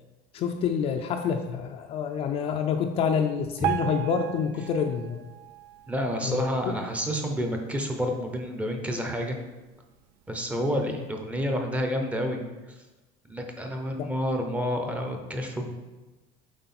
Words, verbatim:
شفت ال- الحفلة آه، يعني أنا كنت على السرير هايبرت من كتر ال... لا انا آه، الصراحه انا حاسسهم بيمكسوا برضه ما بين ما بين كذا حاجه. بس هو ال- الاغنيه لوحدها جامده قوي. لك انا لا والمرمى انا والكشف.